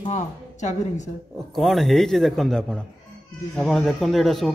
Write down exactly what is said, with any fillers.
हाँ चाबी ring sir कौन है देखते आप देखते सब